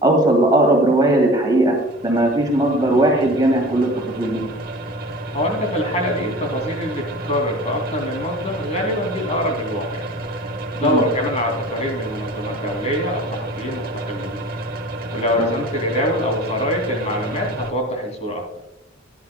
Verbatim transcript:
اوصل لاقرب روايه للحقيقه لما مفيش مصدر واحد جامع كل التفاصيل دي. هو انت في الحالة دي التفاصيل اللي بتتكرر في أكتر من مصدر غالبا دي الأقرب للواقع. دور كمان على تقارير من منظمات دولية أو صحفيين مستقلين، ولو رسمت جداول أو خرائط للمعلومات هتوضح الصورة أكتر.